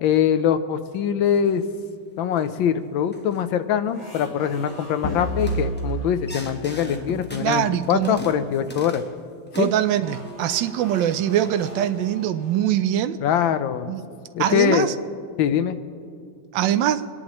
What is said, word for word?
eh, los posibles, vamos a decir, productos más cercanos para poder hacer una compra más rápida y que, como tú dices, se mantenga el envío de veinticuatro a cuarenta y ocho horas. Totalmente. Así como lo decís, veo que lo estás entendiendo muy bien. Claro. Es además, que, sí, dime. Además,